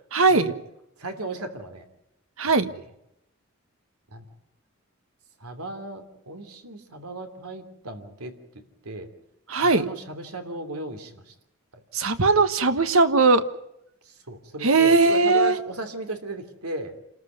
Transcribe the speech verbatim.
はい。最近美味しかったのはね。はい。なんだ。サバ、美味しいサバが入ったモテって言って、はい。サバのしゃぶしゃぶをご用意しました。サバのしゃぶしゃぶ。そう、それで、それがお刺身として出てきて、